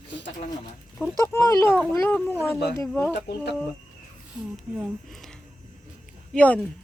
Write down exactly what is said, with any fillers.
Puntak lang naman. Puntak nga lang. Wala mong ano, diba? Puntak-puntak ba? Oh, yan. Yun.